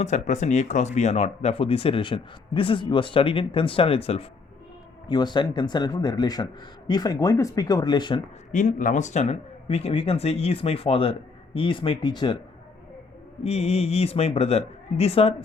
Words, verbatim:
are present A cross B or not. Therefore, this is a relation. This is you are studied in tenth standard itself. You are studying tenth standard from the relation. If I going to speak of relation in eleventh standard, we can we can say he is my father, he is my teacher, he, he, he is my brother. These are